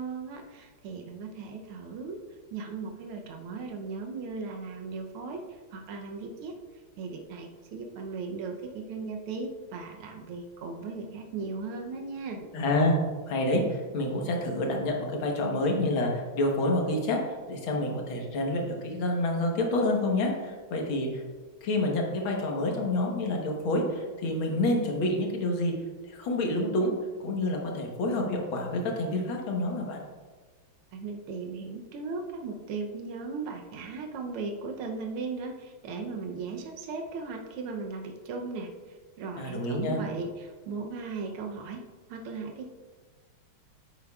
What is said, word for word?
hơn á, thì bạn có thể thử nhận một cái vai trò mới ở trong nhóm như là làm điều phối hoặc là làm ghi chép. Thì việc này cũng sẽ giúp bạn luyện được cái kỹ năng giao tiếp và làm việc cùng với người khác nhiều hơn đó nha. À, hay đấy, mình cũng sẽ thử đảm nhận một cái vai trò mới như là điều phối hoặc ghi chép để xem mình có thể rèn luyện được kỹ năng năng giao tiếp tốt hơn không nhé. Vậy thì khi mà nhận cái vai trò mới trong nhóm như là điều phối thì mình nên chuẩn bị những cái điều gì để không bị lúng túng cũng như là có thể phối hợp hiệu quả với các thành viên khác trong nhóm hả bạn? Bạn nên tìm hiểu trước các mục tiêu của nhóm và cả công việc của từng thành viên nữa, để mà mình dễ sắp xếp kế hoạch khi mà mình làm việc chung nè. Rồi À, hãy đồng ý chuẩn nha. bị một vài câu hỏi hoặc là cái